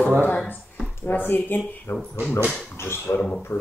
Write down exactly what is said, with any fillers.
Let's, you want to see it again? Nope, nope, nope. Just let them approve.